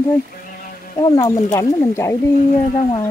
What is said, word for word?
thôi. Cái hôm nào mình rảnh mình chạy đi ra ngoài.